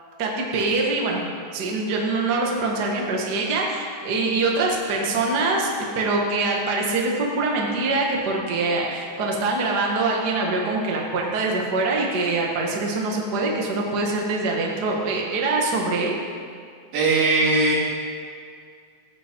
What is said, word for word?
Katy Perry, bueno, sí, yo no, no lo sé pronunciar bien, pero sí ella, y, y otras personas, pero que al parecer fue pura mentira, que porque cuando estaban grabando alguien abrió como que la puerta desde fuera y que al parecer eso no se puede, que solo puede ser desde adentro. ¿Era sobre él? Eh...